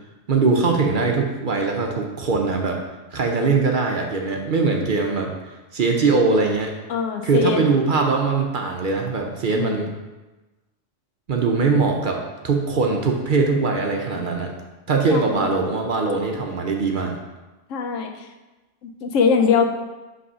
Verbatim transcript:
มันดูเข้าถึงได้ทุกวัยแล้วก็ทุกคนนะแบบใครจะเล่นก็ได้อะเกมเนี้ยไม่เหมือนเกมแบบ ซี เอส จี โอ อะไรเงี้ยเออคือถ้าไป ซี เอส ดูภาพแล้วมันต่างเลยนะแบบ ซี เอส มันมันดูไม่เหมาะกับทุกคนทุกเพศทุกวัยอะไรขนาดนั้นนะถ้าเทียบกับวาโลผมว่าวาโลนี่ทำมาได้ดีมากใช่เสียอย่างเดียว